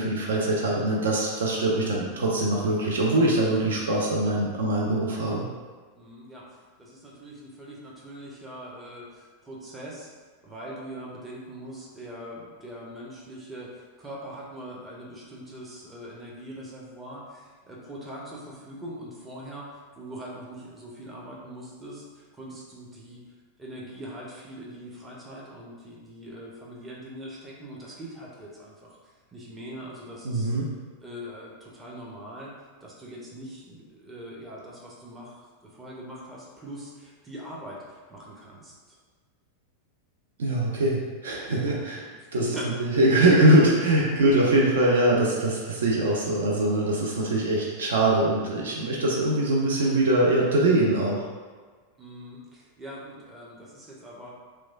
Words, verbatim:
für die Freizeit habe, ne? Das das stört mich dann trotzdem noch wirklich, obwohl ich da wirklich Spaß an meinem an meinem Beruf habe. Mhm, ja, das ist natürlich ein völlig natürlicher, äh, Prozess, weil du ja bedenken musst, der der menschliche Körper hat nur ein bestimmtes, äh, Energiereservoir, äh, pro Tag zur Verfügung und vorher, wo du halt noch nicht so viel arbeiten musstest, konntest du die Energie halt viel in die Freizeit und die die, äh, familiären Dinge stecken und das geht halt jetzt einfach nicht mehr. Also, das ist, Mhm. äh, total normal, dass du jetzt nicht, äh, ja, das, was du mach vorher gemacht hast, plus die Arbeit machen kannst. Ja, okay. Das ist gut. Gut, auf jeden Fall, ja, das das das sehe ich auch so. Also, ne, das ist natürlich echt schade und ich möchte das irgendwie so 'n bisschen wieder, ja, drehen auch. Mhm. Ja gut, ähm, das ist jetzt aber